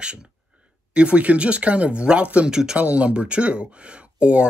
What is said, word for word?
If we can just kind of route them to tunnel number two, or